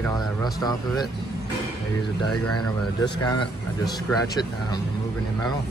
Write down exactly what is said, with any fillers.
Get all that rust off of it. I use a die grinder with a disc on it. I just scratch it and I don't remove any metal.